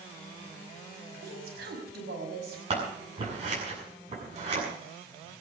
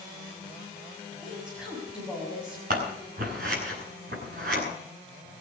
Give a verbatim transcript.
It's comfortable, this